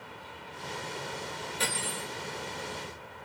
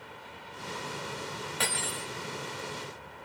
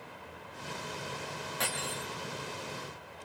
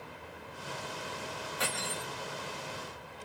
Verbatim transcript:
(no speech)